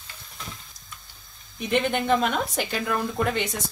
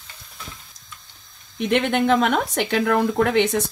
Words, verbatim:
ఇదే విధంగా మనం సెకండ్ రౌండ్ కూడా వేసేసుకోవాలి.